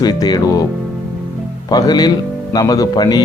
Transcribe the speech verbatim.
தேடுவோம். பகலில் நமது பணி